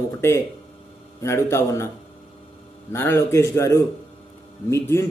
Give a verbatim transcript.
ఒకటే నేను అడుగుతా ఉన్నా, నారా లోకేష్ గారు మీ డ్రీమ్